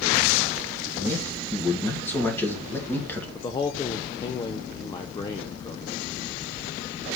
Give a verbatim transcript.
You would not so much as let me touch it. The whole thing is tingling in my brain from